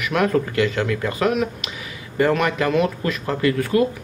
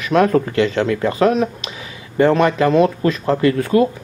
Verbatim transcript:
chemin, surtout qu'il n'y a jamais personne. Ben, au moins être la montre, où je peux appeler du secours.